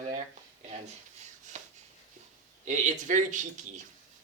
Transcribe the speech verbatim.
there, and it, it's very cheeky.